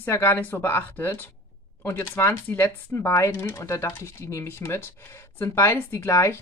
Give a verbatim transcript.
ja gar nicht so beachtet. Und jetzt waren es die letzten beiden, und da dachte ich, die nehme ich mit. Sind beides die gleichen.